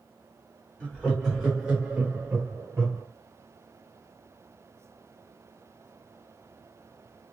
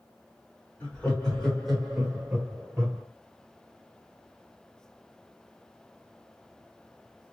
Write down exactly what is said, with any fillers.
(no speech)